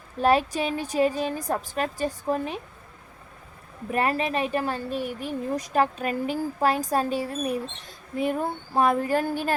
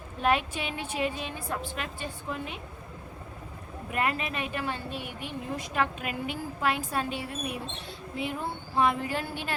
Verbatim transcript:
Like చేయండి, share చేయండి, subscribe చేసుకోండి. బ్రాండెడ్ ఐటమ్ అండి ఇది, న్యూ స్టాక్ ట్రెండింగ్ పాయింట్స్ అండి ఇవి. మీరు మా వీడియోని